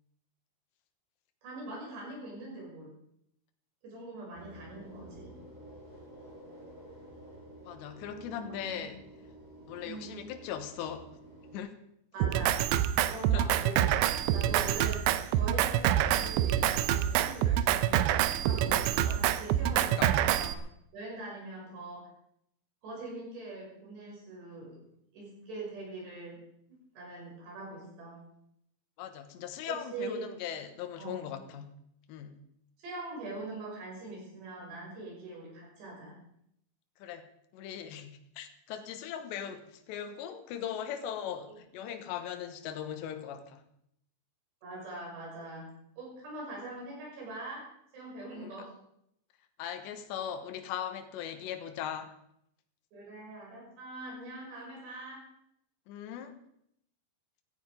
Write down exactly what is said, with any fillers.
다니, 많이 다니고 있는데 뭘. 그 정도면 많이 다닌 거지. 맞아. 그렇긴 한데, 원래 욕심이 끝이 없어. 맞아. 그런 거 알지. 나도 원래 좋아했었어. 여행 다니면 더, 더 재밌게 보낼 수 있게 되기를 나는 바라고 있어. 맞아. 진짜 수영 혹시, 배우는 게 너무 좋은 것 어, 같아. 응. 수영 배우는 거 관심 있으면 나한테 얘기해. 우리 같이 하자. 그래. 우리 같이 수영 배우, 배우고 그거 해서 여행 가면은 진짜 너무 좋을 것 같아. 맞아, 맞아. 꼭 한번 다시 한번 생각해봐. 수영 배우는 거. 알겠어. 우리 다음에 또 얘기해보자. 그래, 알았어. 안녕. 다음에 봐. 음.